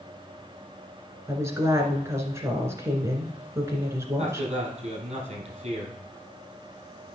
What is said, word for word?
I was glad when Cousin Charles came in, looking at his watch. After that you have nothing to fear.